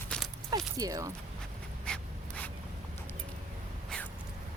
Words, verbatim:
Спасибо.